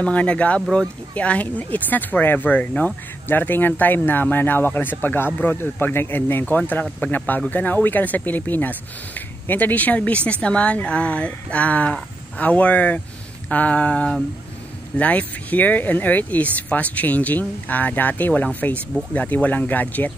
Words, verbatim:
mga nag-abroad, it's not forever, no? Darating ang time na mananawa ka na sa pag-abroad o pag nag-end na yung contract at pag napagod ka na, uwi ka na sa Pilipinas. In traditional business naman, uh, uh, our uh, life here on earth is fast changing. Uh, dati walang Facebook, dati walang gadget.